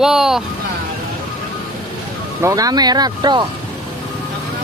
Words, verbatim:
Wah, lo kamera tok.